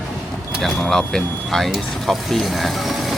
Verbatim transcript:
อย่างของเราเป็นไอซ์คอฟฟี่นะฮะ